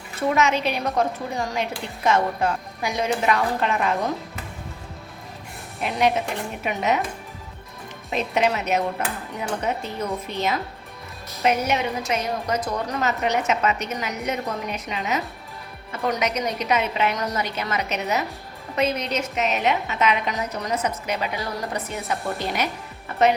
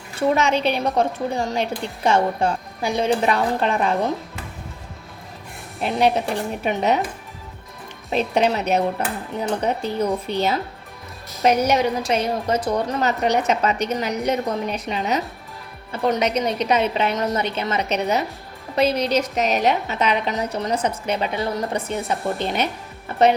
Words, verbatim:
ചൂടാറി കഴിയുമ്പോൾ കുറച്ചുകൂടി നന്നായിട്ട് തിക്കാവും കേട്ടോ. നല്ലൊരു ബ്രൗൺ കളറാകും. എണ്ണയൊക്കെ തെളിഞ്ഞിട്ടുണ്ട്. അപ്പോൾ ഇത്രയും മതിയാകും കേട്ടോ. ഇനി നമുക്ക് തീ ഓഫ് ചെയ്യാം. അപ്പോൾ എല്ലാവരും ഒന്ന് ട്രൈ നോക്കുക. ചോറിന് മാത്രമല്ല ചപ്പാത്തിക്ക് നല്ലൊരു കോമ്പിനേഷനാണ്. അപ്പോൾ ഉണ്ടാക്കി നോക്കിയിട്ട് അഭിപ്രായങ്ങളൊന്നും അറിയിക്കാൻ മറക്കരുത്. അപ്പോൾ ഈ വീഡിയോ ഇഷ്ടമായാൽ ആ താഴെ കാണുന്ന ചുമന്ന സബ്സ്ക്രൈബ് ബട്ടണിൽ ഒന്ന് പ്രസ് ചെയ്ത് സപ്പോർട്ട് ചെയ്യണേ. അപ്പോൾ